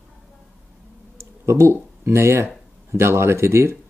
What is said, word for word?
Və bu nəyə dəlalət edir?